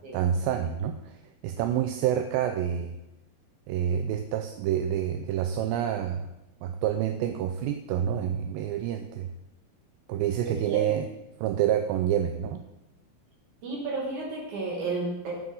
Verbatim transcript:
Tanzania, ¿no? Está muy cerca de, eh, de, estas, de, de, de la zona actualmente en conflicto, ¿no? En el Medio Oriente, porque dices que Sí, tiene frontera con Yemen, ¿no? sí, pero fíjate que el,